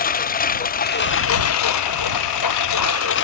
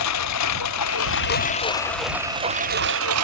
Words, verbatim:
(no speech)